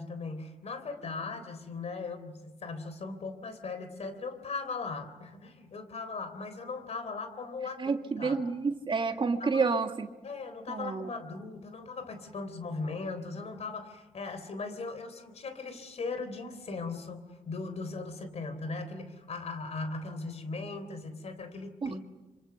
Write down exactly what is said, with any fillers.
também. Na verdade, assim, né, eu, você sabe, só sou um pouco mais velha, etcétera. Eu tava lá, eu tava lá, mas eu não tava lá como Ai, que adulta. delícia. É, Eu não como tava criança. como, é, eu não tava lá como Ah, adulta, eu não tava participando dos movimentos, eu não tava, é, assim, mas eu, eu senti aquele cheiro de incenso do- dos anos setenta, né? Aquele, a, a- a- aquelas vestimentas, etcétera. Aquele clima.